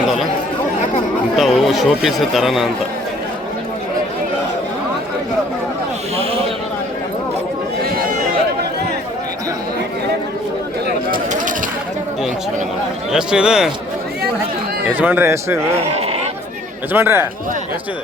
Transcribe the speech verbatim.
ಇಂಥವು show piece ತರೋಣ ಅಂತ. ಎಷ್ಟು ಇದು ಯಜಮಾನ್ರೆ? ಎಷ್ಟು ಇದು ಯಜಮಾನ್ರೆ? ಎಷ್ಟಿದೆ?